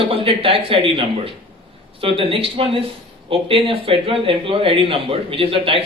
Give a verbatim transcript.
the tax I D number. So the next one is obtain a federal employer I D number, which is the tax